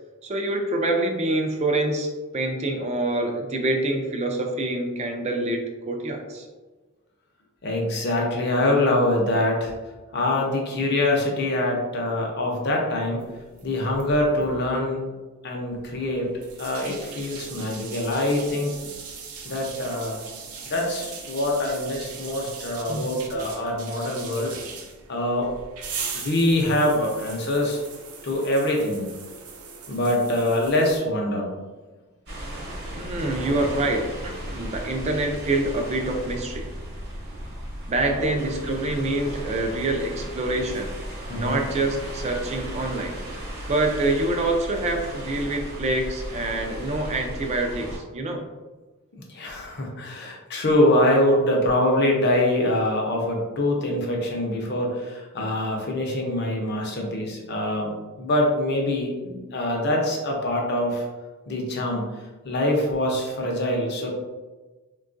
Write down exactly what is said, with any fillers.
So you would probably be in Florence painting or debating philosophy in candlelit courtyards. Exactly, I would love that. Uh, the curiosity at uh, of that time, the hunger to learn and create, uh, it feels magical. I think that uh, that's what I miss most uh, about uh, our modern world. Uh, we have answers to everything, but uh, less wonder. Hmm, you are right. The internet killed a bit of mystery. Back then, discovery meant uh, real exploration, not just searching online. But uh, you would also have to deal with plagues and no antibiotics, you know? True, I would uh, probably die uh, of a tooth infection before uh, finishing my masterpiece. Uh, but maybe uh, that's a part of the charm. Life was fragile, so